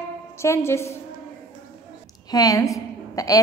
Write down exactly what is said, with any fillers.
changes. Hence, the